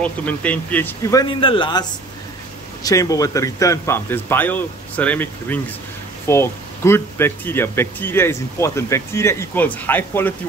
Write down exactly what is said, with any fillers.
to maintain pH even in the last chamber with the return pump. There's bioceramic rings for good bacteria. Bacteria is important. Bacteria equals high quality